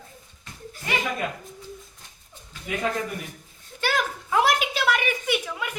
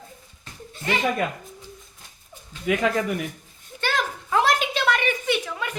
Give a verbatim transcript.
देखा क्या देखा क्या तूने? चलो अमर सिंह के बारे में स्पीच अमर